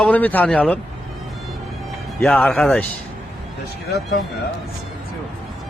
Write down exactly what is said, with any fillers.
Bunu bir tanıyalım. Ya arkadaş. Teşkilat tam ya. Sıkıntı yok.